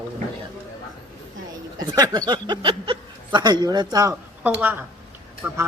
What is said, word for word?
ใส่อยู่ใส่อยู่นะเจ้าเพราะว่าสะพาน